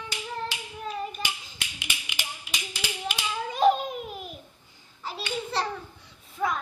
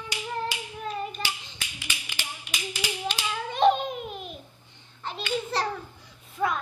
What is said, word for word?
I need some frost.